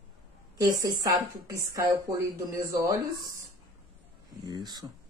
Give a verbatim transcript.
Porque vocês sabem que o piscar é o colírio dos meus olhos. Isso.